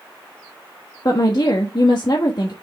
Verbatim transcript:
But, my dear, you must never think